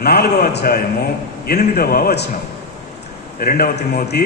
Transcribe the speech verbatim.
నాలుగవ అధ్యాయము ఎనిమిదవ వచనం. రెండవ తిమోతి